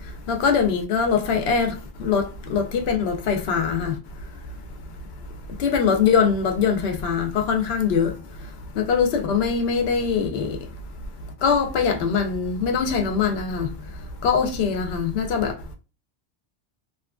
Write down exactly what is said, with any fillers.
แล้วก็เดี๋ยวนี้ก็รถไฟแอร์รถรถที่เป็นรถไฟฟ้าค่ะที่เป็นรถยนต์รถยนต์ไฟฟ้าก็ค่อนข้างเยอะแล้วก็รู้สึกว่าไม่ไม่ได้ก็ประหยัดน้ำมันไม่ต้องใช้น้ำมันนะคะก็โอเคนะคะน่าจะแบบ